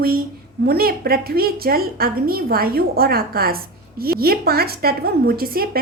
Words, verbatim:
हुई। मुने, पृथ्वी, जल, अग्नि, वायु और आकाश, ये ये पांच तत्व मुझसे